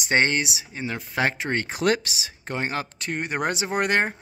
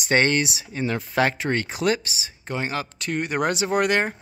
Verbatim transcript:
stays in the factory clips going up to the reservoir there.